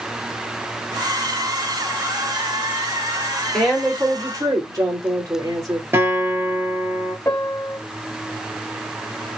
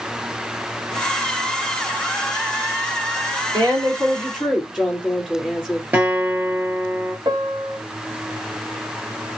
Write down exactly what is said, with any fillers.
And they told the truth, John Thornton answered.